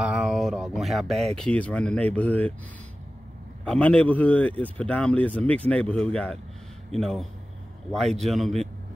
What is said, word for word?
loud or gonna have bad kids run the neighborhood. Uh, my neighborhood is predominantly, it's a mixed neighborhood. We got, you know, white gentlemen,